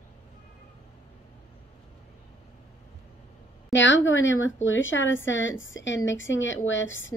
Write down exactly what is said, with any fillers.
Now I'm going in with Blue Shadow Sense and mixing it with